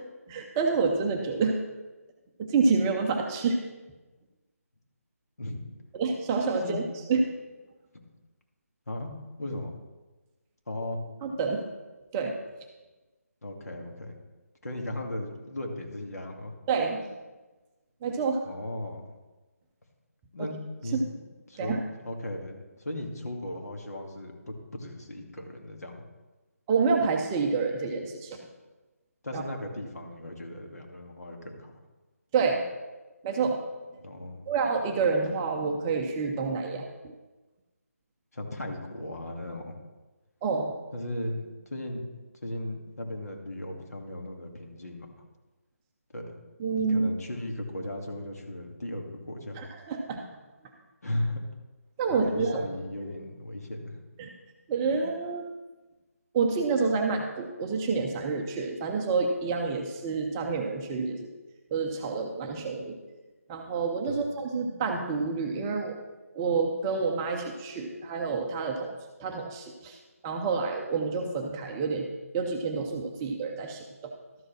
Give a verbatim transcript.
但是我真的觉得，我近期没有办法去，我在小小坚持。啊？为什么？哦要等，对，OK OK，跟你刚刚的论点是一样的吗？对，没错，哦，那你是这样。出 OK 的，所以你出国的话，希望是不不只是一个人的这样吗？我没有排斥一个人这件事情。但是那个地方你会觉得两个人的话会更好。对，没错。哦，不然一个人的话，我可以去东南亚。像泰国啊那种。哦，但是最近最近那边的旅游比较没有那么的平静嘛。对，你可能嗯，去一个国家之后，就去了第二个国家，那我觉得，北上也有点危险的。我觉得我自己那时候在曼谷，我是去年三月去的，反正那时候一样也是诈骗园区，也是就是吵得蛮凶的。然后我那时候算是半独旅，因为我我跟我妈一起去，还有她的同事，她同事，然后后来我们就分开，有点有几天都是我自己一个人在行动。